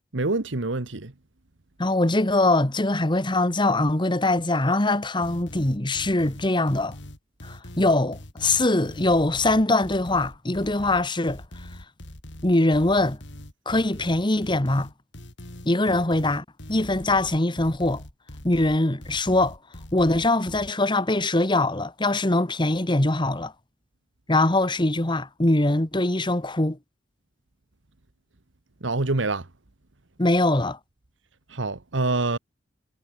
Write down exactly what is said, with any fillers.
没问题，没问题。然后我这个这个海龟汤叫《昂贵的代价》，然后它的汤底是这样的：有四有三段对话，一个对话是女人问可以便宜一点吗？一个人回答一分价钱一分货。女人说我的丈夫在车上被蛇咬了，要是能便宜点就好了。然后是一句话，女人对医生哭，然后就没了。没有了。好，呃，